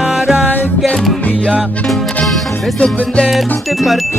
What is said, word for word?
Para que un día me sorprender este partido.